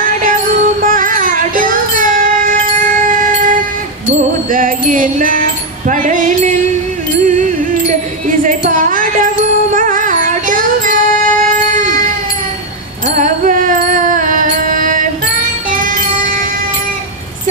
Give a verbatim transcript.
பூதையின படை நின்று இசை பாடவும் ஆடுவேன் அவர்